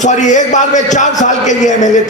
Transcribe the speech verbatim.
sorry एक बार में चार साल के लिए एमएलए